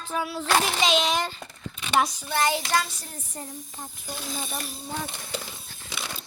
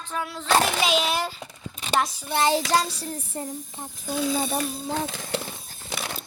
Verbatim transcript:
Patronunuzu dinleyin. Başlayacağım şimdi senin patronuna da.